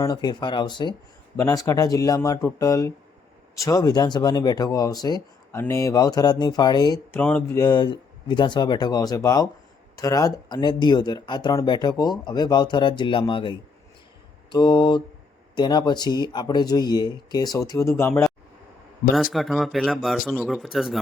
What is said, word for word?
ફેરફાર આવશે. બનાસકાંઠા જિલ્લામાં ટોટલ છ વિધાનસભાની બેઠકો આવશે અને વાવ થરાદની ફાળે ત્રણ વિધાનસભા બેઠકો આવશે. વાવ, થરાદ અને દિયોદર આ ત્રણ બેઠકો હવે વાવ થરાદ જિલ્લામાં ગઈ. તો તેના પછી આપણે જોઈએ કે સૌથી વધુ ગામડા બનાસકાંઠામાં પહેલાં બારસો ઓગણપચાસ ગામડા